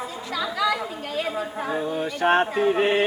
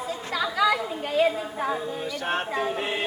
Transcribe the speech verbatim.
সাথী রে